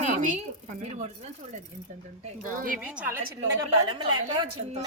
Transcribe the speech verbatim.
ఇవి చాలా చిన్నగా బలం లేక చిన్న